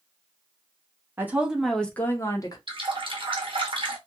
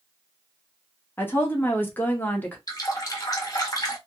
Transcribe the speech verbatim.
I told him I was going on to